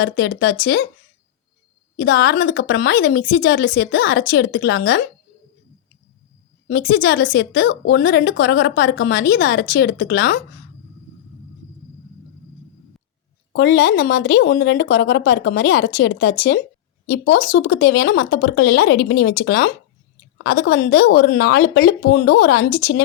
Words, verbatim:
வறுத்து எடுத்தாச்சு. இது ஆறுனதுக்கப்புறமா இதை மிக்சி ஜாரில் சேர்த்து அரைச்சி எடுத்துக்கலாங்க. மிக்சி ஜாரில் சேர்த்து ஒன்று ரெண்டு கொரகொரப்பாக இருக்க மாதிரி இதை அரைச்சி எடுத்துக்கலாம். கொள்ளை இந்த மாதிரி ஒன்று ரெண்டு கொரகொரப்பாக இருக்க மாதிரி அரைச்சி எடுத்தாச்சு. இப்போது சூப்புக்கு தேவையான மற்ற பொருட்கள் எல்லாம் ரெடி பண்ணி வச்சுக்கலாம். அதுக்கு வந்து ஒரு நாலு பல்லு பூண்டும் ஒரு அஞ்சு சின்ன